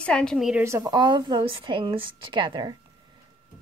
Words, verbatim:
centimeters of all of those things together.